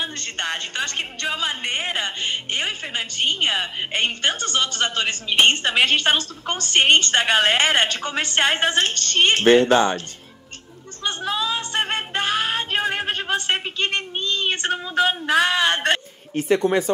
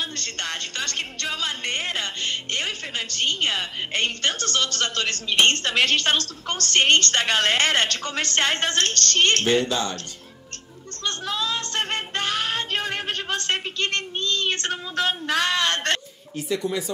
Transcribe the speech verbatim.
anos de idade. Então, acho que de uma maneira, eu e Fernandinha, em tantos outros atores mirins também, a gente tá no subconsciente da galera de comerciais das antigas. Verdade. As pessoas, nossa, é verdade, eu lembro de você pequenininha, você não mudou nada. E você começou